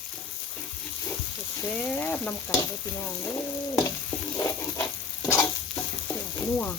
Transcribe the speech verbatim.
แซ่บน้ำไก่ไปพี่น้องเด้อแซ่บนัว